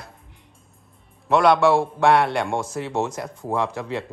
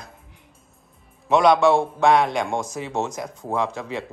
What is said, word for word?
Mẫu loa bầu ba không một series bốn sẽ phù hợp cho việc